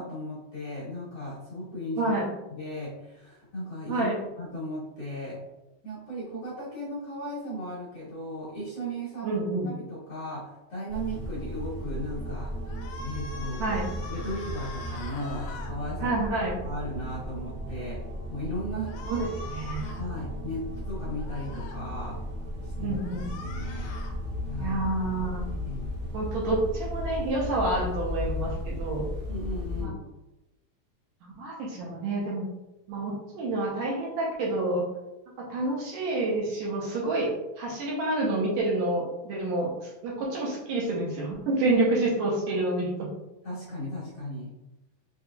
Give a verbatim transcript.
と思って、なんかすごく印象はい。で、なんかいいはい。なと思って、やっぱり小型犬の可愛さもあるけど、一緒に散歩したりうんうん。とか、ダイナミックに動く、なんか、えっと、はい。レトリバーとかの可愛さもはいはい。あるなと思って、もういろんな、そうですね。はい、ネットとか見たりとかしてうんうます。ん。いやはい。ー、ほんとどっちもね、良さはあると思いますけど、うんうんうまん。あ、まあでしょうね。でも、まあ、大きいのは大変だけど、やっぱ楽しいし、もうすごい走り回るのを見てるので、でも、すこっちもスッキリするんですよ。全力疾走してるのを見ると。確かに確かに。